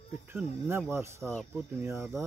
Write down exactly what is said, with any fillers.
bütün ne varsa bu dünyada